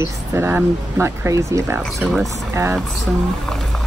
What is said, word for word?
that I'm not crazy about, so let's add some